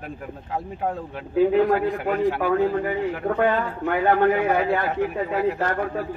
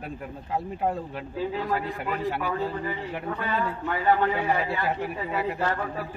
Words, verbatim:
करणं काल मी टाळलं उद्घाटन सगळ्यांनी सांगितलं महिला मंडळी